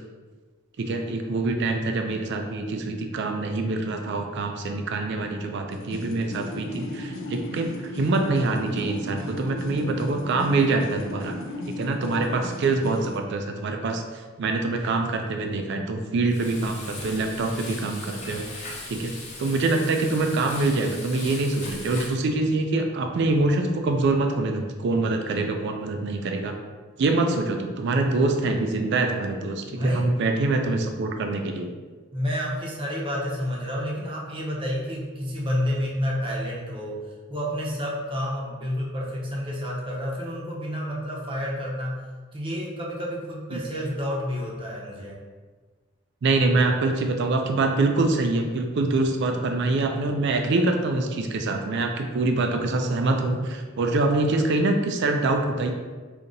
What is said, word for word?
ठीक है, एक वो भी टाइम था जब मेरे साथ भी ये चीज़ हुई थी, काम नहीं मिल रहा था और काम से निकालने वाली जो बातें थी, ये भी मेरे साथ हुई थी। लेकिन हिम्मत नहीं हारनी चाहिए इंसान को। तो मैं तुम्हें ये बताऊँगा, काम मिल जाएगा दोबारा, ठीक है ना? तुम्हारे पास स्किल्स बहुत ज़बरदस्त है, तुम्हारे पास, मैंने तुम्हें काम करते हुए देखा है, तुम फील्ड पे भी काम करते हो, लैपटॉप पे भी काम करते हो, ठीक है? तो मुझे लगता है कि तुम्हें काम मिल जाएगा, तुम्हें ये नहीं सोचना चाहिए। और दूसरी चीज़ ये कि अपने इमोशंस को कमज़ोर मत होने दो, कौन मदद करेगा, कौन मदद नहीं करेगा, ये मत सोचो। तुम, तुम्हारे दोस्त हैं, अभी ज़िंदा है तुम्हारे दोस्त, ठीक है? हम भाई बैठे हुए हैं तुम्हें सपोर्ट करने के लिए। मैं आपकी सारी बातें समझ रहा हूँ, लेकिन आप ये बताइए कि किसी बंदे में इतना टैलेंट हो, वो अपने सब काम अब बिल्कुल परफेक्शन के साथ कर रहा है, फिर उनको बिना मतलब फायर करना, तो ये कभी कभी खुद पे सेल्फ डाउट भी होता है मुझे। नहीं नहीं, मैं आपको एक चीज़ बताऊंगा, आपकी बात बिल्कुल सही है, बिल्कुल दुरुस्त बात फरमाई है आपने, और मैं एग्री करता हूँ इस चीज़ के साथ, मैं आपकी पूरी बातों के साथ सहमत हूँ। और जो आपने ये चीज़ कही ना कि सेल्फ डाउट होता है,